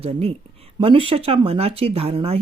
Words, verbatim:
जनी मनुष्याच्या मनाची धारणा